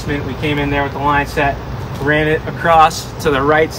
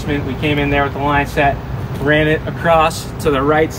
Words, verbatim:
We came in there with the line set, ran it across to the right